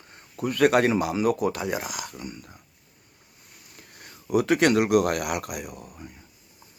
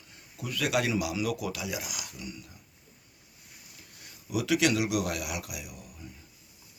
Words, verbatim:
구십 세까지는 마음 놓고 달려라 그럽니다. 어떻게 늙어가야 할까요?